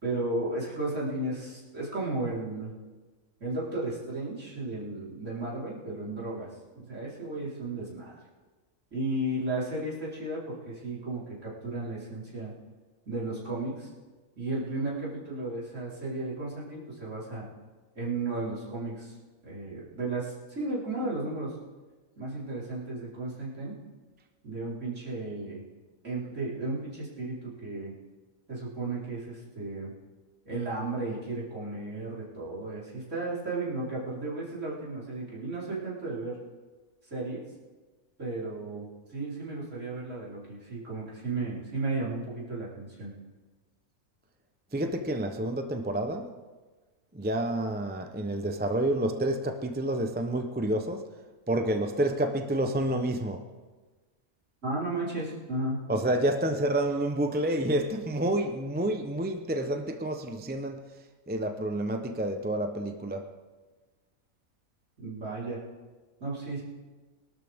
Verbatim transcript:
Pero es que Constantine es, es como el, el Doctor Strange del, de Marvel, pero en drogas. O sea, ese güey es un desmadre. Y la serie está chida porque sí, como que capturan la esencia de los cómics. Y el primer capítulo de esa serie de Constantine pues, se basa en uno de los cómics, eh, de las, sí, de, como uno de los números más interesantes de Constantine, de un pinche ente, de un pinche espíritu que se supone que es este el hambre y quiere comer de todo. Y así está, está bien, ¿no? Que aparte, esa es la última serie que vi. No soy tanto de ver series, pero sí, sí me gustaría ver la de Loki. Sí, como que sí me, sí me llamó un poquito la atención. Fíjate que en la segunda temporada, ya en el desarrollo, los tres capítulos están muy curiosos, porque los tres capítulos son lo mismo. Ah, no manches. Ajá. O sea, ya están cerrados en un bucle y está muy, muy, muy interesante cómo solucionan eh, la problemática de toda la película. Vaya. No, sí.